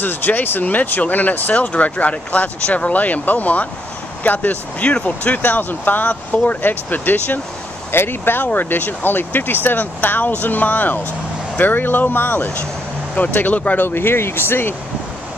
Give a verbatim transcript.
This is Jason Mitchell, Internet Sales Director out at Classic Chevrolet in Beaumont. Got this beautiful two thousand five Ford Expedition, Eddie Bauer edition, only fifty-seven thousand miles. Very low mileage. Go and take a look right over here. You can see